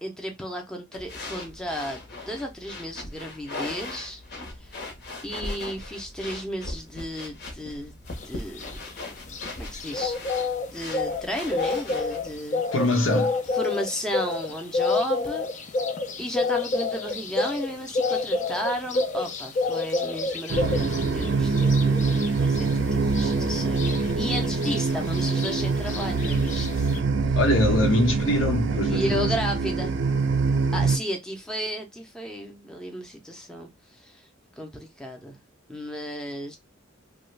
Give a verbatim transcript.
entrei para lá com, com já dois ou três meses de gravidez e fiz três meses de, de, de como é que se diz? De treino, né? De, de formação. Formação on job e já estava com muita barrigão e mesmo assim contrataram-me. Opa, foi mesmo maravilhoso. E antes disso estávamos os dois sem trabalho. Olha, a mim despediram-me. E eu grávida. Ah, sim, a ti foi, a ti foi ali uma situação complicada. Mas